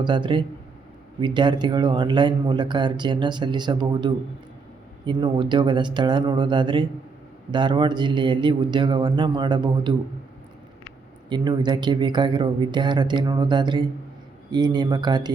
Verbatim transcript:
ಹೋದಾದರೆ ವಿದ್ಯಾರ್ಥಿಗಳು ಆನ್ಲೈನ್ ಮೂಲಕ ಅರ್ಜಿಯನ್ನು ಸಲ್ಲಿಸಬಹುದು. ಇನ್ನು ಉದ್ಯೋಗದ ಸ್ಥಳ ನೋಡೋದಾದರೆ ಧಾರವಾಡ ಜಿಲ್ಲೆಯಲ್ಲಿ ಉದ್ಯೋಗವನ್ನು ಮಾಡಬಹುದು. ಇನ್ನು ಇದಕ್ಕೆ ಬೇಕಾಗಿರೋ ವಿದ್ಯಾರ್ಹತೆ ನೋಡೋದಾದರೆ ಈ ನೇಮಕಾತಿ